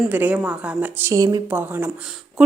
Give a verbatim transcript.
விரயமாகாமல் சேமிப்பாகணும்.